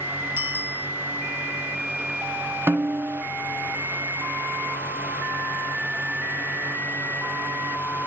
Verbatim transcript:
(no speech)